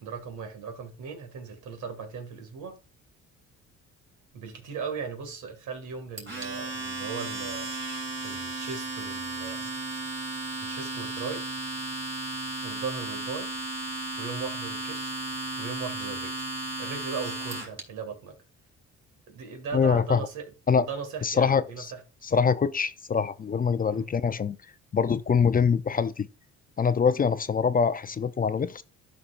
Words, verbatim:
ده رقم واحد. رقم اتنين، هتنزل تلات اربع ايام في الاسبوع بالكتير قوي. يعني بص، خلي يوم لل اللي هو الشيست وال الشيست والتراي والظهر والباي، ويوم واحد للكتف، ويوم واحد للرجل. الرجل بقى والكور ده اللي هي بطنك. دي- ده ايوه ده انا ده فاهم. نصيحة انا ده نصيحتي يعني، الصراحه دي نصيحتي. الصراحه يا كوتش، الصراحه من غير ما اكذب عليك يعني، عشان برضو تكون ملم بحالتي. انا دلوقتي انا في سنه رابعه حاسبات ومعلومات،